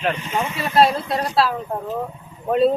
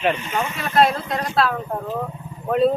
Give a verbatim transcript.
లవకిలకాయలు తిరుగుతా ఉంటారు వాళ్ళు